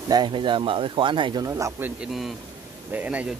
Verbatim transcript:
Đây bây giờ mở cái khóa này cho nó lọc lên trên bể này cho